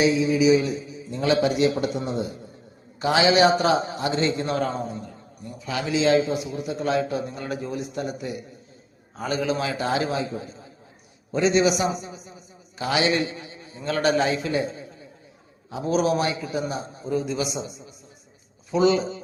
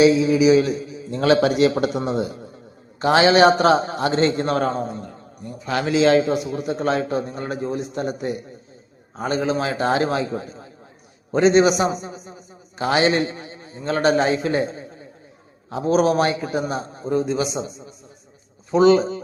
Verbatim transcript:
ഈ വീഡിയോയിൽ നിങ്ങളെ പരിചയപ്പെടുത്തുന്നത് കായൽ യാത്ര ആഗ്രഹിക്കുന്നവരാണോ നിങ്ങൾ? ഫാമിലിയായിട്ടോ സുഹൃത്തുക്കളായിട്ടോ നിങ്ങളുടെ ജോലി സ്ഥലത്തെ ആളുകളുമായിട്ട് ആരുമായിക്കോട്ടെ, ഒരു ദിവസം കായലിൽ നിങ്ങളുടെ ലൈഫിലെ അപൂർവമായി കിട്ടുന്ന ഒരു ദിവസം ഫുൾ